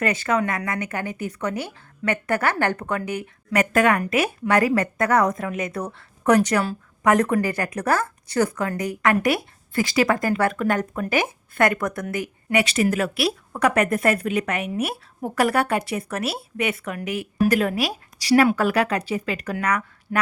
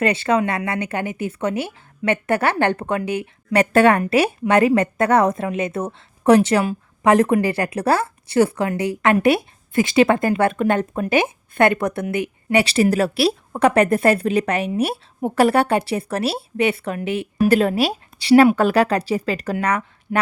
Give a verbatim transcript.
ఫ్రెష్గా ఉన్న అన్నాన్ని కానీ తీసుకొని మెత్తగా నలుపుకోండి. మెత్తగా అంటే మరి మెత్తగా అవసరం లేదు, కొంచెం పలుకుండేటట్లుగా చూసుకోండి. అంటే సిక్స్టీ పర్సెంట్ వరకు నలుపుకుంటే సరిపోతుంది. నెక్స్ట్ ఇందులోకి ఒక పెద్ద సైజు ఉల్లిపాయని ముక్కలుగా కట్ చేసుకొని వేసుకోండి. అందులోనే చిన్న ముక్కలుగా కట్ చేసి పెట్టుకున్న